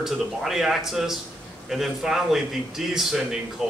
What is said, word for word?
to the body axis, and then finally the descending colon.